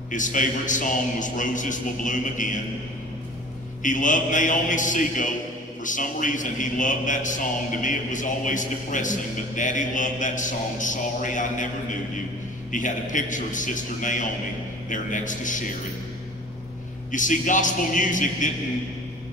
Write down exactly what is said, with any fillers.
His favorite song was Roses Will Bloom Again. He loved Naomi Seago. For some reason, he loved that song. To me, it was always depressing, but Daddy loved that song, Sorry I Never Knew You. He had a picture of Sister Naomi there next to Sherry. You see, gospel music didn't